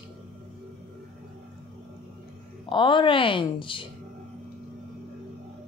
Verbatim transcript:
orange.